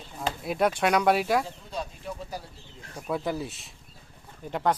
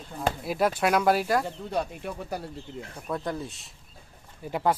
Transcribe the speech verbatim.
আর এটা ছয় নাম্বার, এটা এটা পঁয়তাল্লিশ, এটা পাঁচ